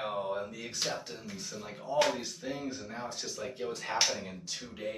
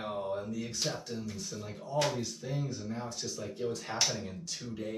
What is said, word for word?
and the acceptance and like all these things, and now it's just like, yo, it's happening in two days.